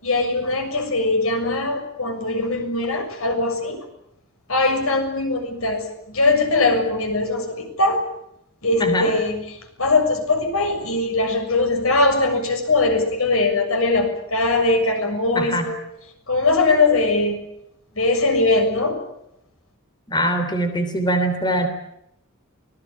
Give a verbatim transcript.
y hay una que se llama Cuando yo me muera, algo así. Ay, están muy bonitas. Yo, yo te las recomiendo, es más ahorita. Este, vas a tu Spotify y las reproduces. Te va a gustar mucho, es como del estilo de Natalia Lafourcade, Carla Morris, como más o menos de, de ese nivel, ¿no? Ah, ok, ok, sí van a entrar.